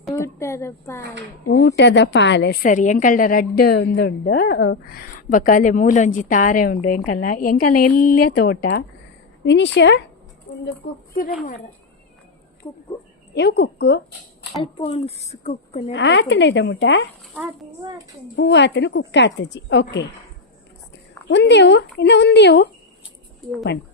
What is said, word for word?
ಊಟದ ಪಾಲೆ ಊಟದ ಪಾಲೆ ಸರಿ ಎಂಕಲ್ಡ ರಡ್ಡು ಒಂದುಂಡು ಬೊಕ್ಕ ಮೂಲೊಂಜಿ ತಾರೆ ಉಂಡು ಎಂಕಲ್ನ ಎಂಕಲ್ನ ಎಲ್ಲಿಯ ತೋಟ ವಿನಿಶ ಒಂದು ಕುಕ್ಕುರ ಮರ ಕುಕ್ಕು ಎವು ಕುಕ್ಕು ಅಲ್ಫೋನ್ಸ್ ಕುಕ್ಕು ಆತನ ಇದೆ ಮುಟ ಹೂ ಆತನ ಕುಕ್ಕ ಆತಜಿ ಓಕೆ ಉಂದೇವು ಇನ್ನು ಉಂದೇವು ಪಣ್